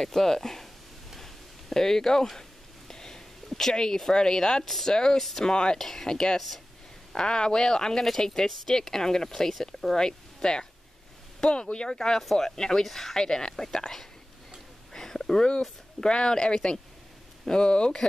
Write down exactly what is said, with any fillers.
But there you go. Gee, Freddy, that's so smart, I guess. Ah, well, I'm gonna take this stick and I'm gonna place it right there. Boom, we already got a foot. Now we just hide in it like that. Roof, ground, everything. Okay.